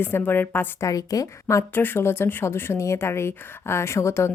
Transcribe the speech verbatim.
ডিসেম্বরের পাঁচ তারিখে মাত্র ষোলো জন সদস্য নিয়ে তার এই সংগঠন